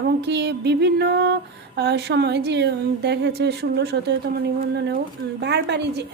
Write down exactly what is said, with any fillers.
এমনকি বিভিন্ন সময় যে দেখা যাচ্ছে ষোলো সতেরোতম নিবন্ধনেও বারবারই যে